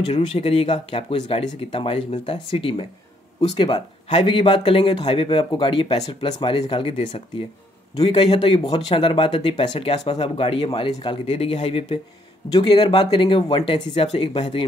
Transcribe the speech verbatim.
जरूर शेयर करिएगा कि आपको इस गाड़ी से कितना माइलेज मिलता है सिटी में। उसके बाद हाईवे की बात कर लेंगे तो हाईवे पे आपको गाड़ी ये पैंसठ प्लस माइलेज निकाल के दे सकती है, जो कि कई हद तक ये बहुत ही शानदार बात है। पैंसठ के आसपास आपको गाड़ी ये माइलेज निकाल के दे देगी हाईवे पे, जो कि अगर बात करेंगे वन टेन सी से आपसे एक बेहतरीन